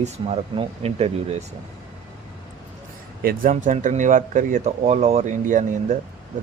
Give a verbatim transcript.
વીસ માર્કનું ઇન્ટરવ્યૂ રહેશે. એક્ઝામ સેન્ટરની વાત કરીએ તો ઓલ ઓવર ઇન્ડિયાની અંદર